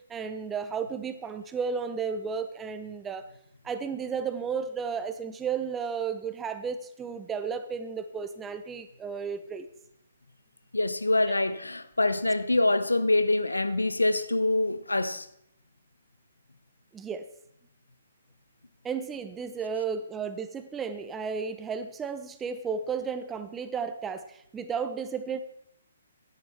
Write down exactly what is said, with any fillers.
and uh, how to be punctual on their work. And uh, I think these are the more uh, essential uh, good habits to develop in the personality uh, traits. Yes, you are right. Personality also made him ambitious to us. Yes. And see, this uh, uh, discipline, I, it helps us stay focused and complete our task. Without discipline,